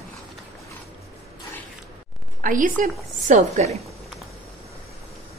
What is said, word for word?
आइए इसे सर्व करें।